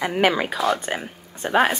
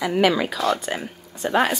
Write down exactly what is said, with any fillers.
and memory cards in. So that is